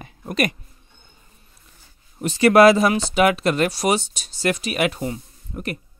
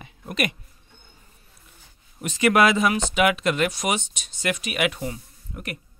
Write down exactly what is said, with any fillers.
है। ओके, उसके बाद हम स्टार्ट कर रहे हैं first safety at home. Okay,